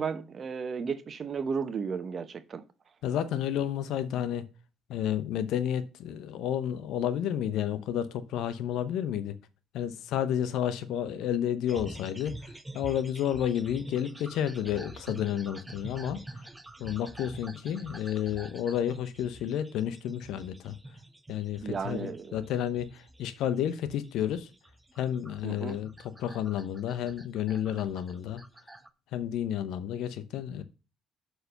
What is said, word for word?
Ben e, geçmişimle gurur duyuyorum gerçekten. Ya zaten öyle olmasaydı hani e, medeniyet e, ol- olabilir miydi yani o kadar toprağa hakim olabilir miydi? Yani sadece savaşıp a- elde ediyor olsaydı ya orada bir zorba gibi gelip geçerdi bir kısa dönemde muhtemelen ama bakıyorsun ki e, orayı hoşgörüsüyle dönüştürmüş adeta. Yani fetih Yani zaten hani işgal değil fetih diyoruz. Hem hı hı. e, toprak anlamında hem gönüller anlamında hem dini anlamda gerçekten